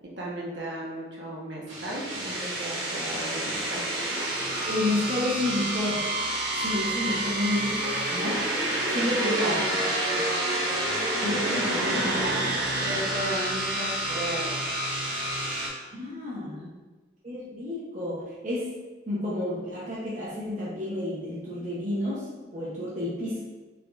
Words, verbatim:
Y también te da mucho mezcal, entonces te da de mezcal. El mezcal es un licor, sí, es un licor muy rico, ¿no? ¿Qué le prepara? ¿Qué le prepara? Le ponemos, eh Ah, qué rico. Es como acá que hacen también el el tour de vinos o el tour del pisco.